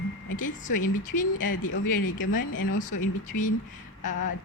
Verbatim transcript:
Okay, so in between uh, the oviduct ligament and also in between uh,